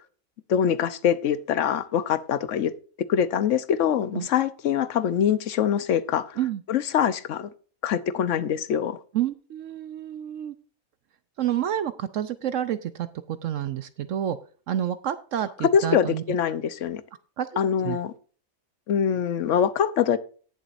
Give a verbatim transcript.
どうにかしてって言ったら、分かったとか言ってくれたんですけど、もう最近は多分認知症のせいか、うん。うるさいしか返ってこないんですよ。うーん。その前は片付けられてたってことなんですけど、あの分かったって言っ片付けはた後にできてないんですよね。あ、片あ付けてない。の、うーん、ま、分かったと